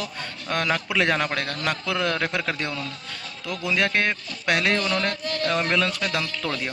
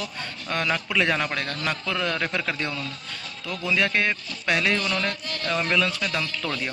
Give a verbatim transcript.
नागपुर ले जाना पड़ेगा, नागपुर रेफ़र कर दिया उन्होंने। तो गोंदिया के पहले उन्होंने एम्बुलेंस में दम तोड़ दिया।